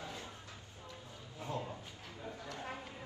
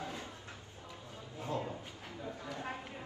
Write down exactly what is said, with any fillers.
然后